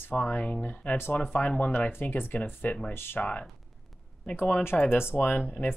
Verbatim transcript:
fine. And I just want to find one that I think is going to fit my shot. I think I want to try this one, and if